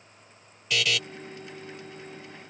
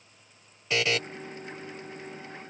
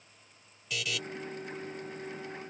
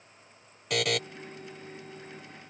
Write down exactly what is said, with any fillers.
(no speech)